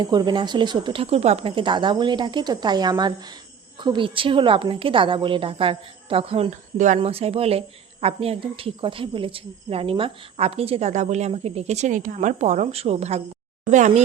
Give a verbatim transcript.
করবেন। আসলে সত্য ঠাকুরপো আপনাকে দাদা বলে ডাকে, তো তাই আমার খুব ইচ্ছে হলো আপনাকে দাদা বলে ডাকার। তখন দেওয়ানমশাই বলে, আপনি একদম ঠিক কথাই বলেছেন রানীমা, আপনি যে দাদা বলে আমাকে ডেকেছেন এটা আমার পরম সৌভাগ্য। তবে আমি